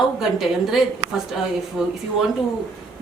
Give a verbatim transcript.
ಗಂಟೆ ಅಂದರೆ first if if you want to